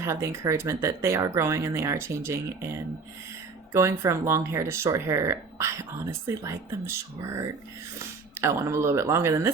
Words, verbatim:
have the encouragement that they are growing and they are changing, and going from long hair to short hair, I honestly like them short. I want them a little bit longer than this